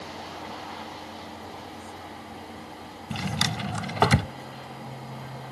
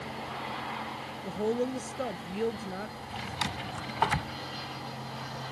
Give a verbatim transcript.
The hole in the stump yields not.